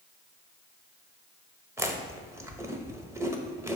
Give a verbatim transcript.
(no speech)